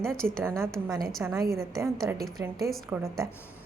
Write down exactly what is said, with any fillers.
ಚಿತ್ರಾನ್ನ ತುಂಬಾ ಚೆನ್ನಾಗಿರುತ್ತೆ, ಒಂಥರ ಡಿಫ್ರೆಂಟ್ ಟೇಸ್ಟ್ ಕೊಡುತ್ತೆ.